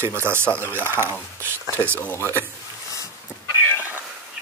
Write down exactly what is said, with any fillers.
See my dad sat there with that hat on, just pissed all the way.